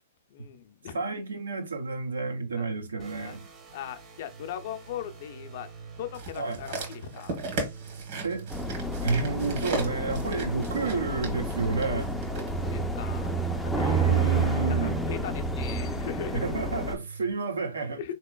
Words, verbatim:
うん、最近のやつは全然見てないですけどね。あ、じゃあドラゴンボールって言えばどのキャラクターが好きでした？え、そうだね、やっぱりクーですよね。だから下手ですね。すいません。